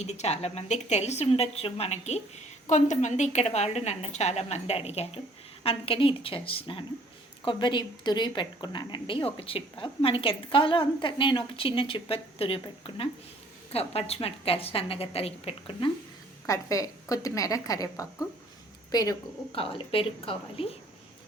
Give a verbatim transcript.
ఇది చాలామందికి తెలిసి ఉండొచ్చు మనకి. కొంతమంది ఇక్కడ వాళ్ళు నన్ను చాలామంది అడిగారు, అందుకని ఇది చేస్తున్నాను. కొబ్బరి తురివి పెట్టుకున్నానండి ఒక చిప్ప, మనకి ఎంత కావాలో అంత. నేను ఒక చిన్న చిప్ప తురివి పెట్టుకున్నా, పచ్చిమిరపకాయలు సన్నగా తరిగి పెట్టుకున్నా, కరివే కొత్తిమీర, కరివేపాకు, పెరుగు కావాలి, పెరుగు కావాలి,